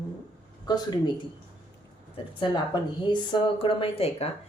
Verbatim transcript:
कसुरी मेथी. तर चला आपण हे सगळं माहीत आहे का